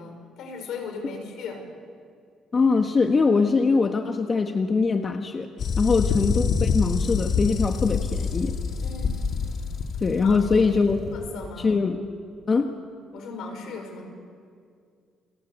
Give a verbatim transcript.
但是所以我就没去。哦，是因为我是因为我当时在成都念大学，然后成都飞芒市的飞机票特别便宜，对，然后所以就特色吗？去，嗯，我说芒市有什么